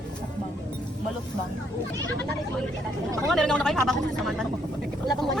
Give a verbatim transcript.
Balot bang? Ako nga, meron ako na kayo habang ko sa samantan. Wala pang one